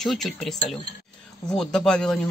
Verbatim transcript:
Чуть-чуть присолю. Вот, добавила немного